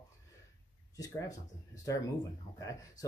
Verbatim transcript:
just grab something and start moving, okay? So